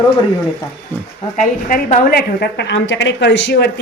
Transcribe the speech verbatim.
बरोबर घेऊन येतात. काही ठिकाणी बाहुल्या ठेवतात, पण आमच्याकडे कळशीवरती